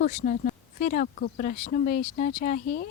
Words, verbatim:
पूछना। फिर आपको प्रश्न भेजना चाहिए